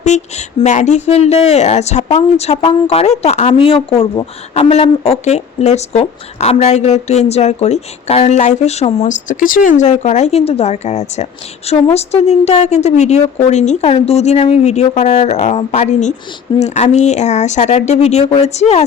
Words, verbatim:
Pick ম্যাডিফিল্ডে ছাপাং ছাপাং করে, তো আমিও করব। আমি বললাম ওকে লেটস গো, আমরা এগুলো একটু এনজয় করি, কারণ লাইফের সমস্ত কিছু এনজয় করাই কিন্তু দরকার আছে। সমস্ত দিনটা কিন্তু ভিডিও করিনি, কারণ দুদিন আমি ভিডিও করার পারিনি। আমি স্যাটারডে ভিডিও করেছি আর